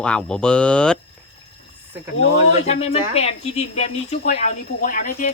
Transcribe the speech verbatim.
เอาบ่เบิดโอ้ยทำไมมันแปลกขี้ดินแบบนี้ชุกคอยเอานี่ผู้คอยเอาได้เท่